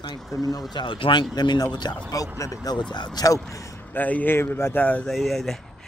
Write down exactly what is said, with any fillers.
Let me know what y'all drink. Let me know what y'all smoke. Let me know what y'all choke. Uh, you hear me about that?